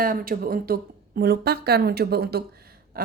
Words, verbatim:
mencoba untuk melupakan, mencoba untuk